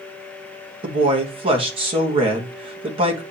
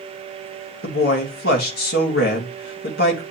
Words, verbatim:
The boy flushed so red that by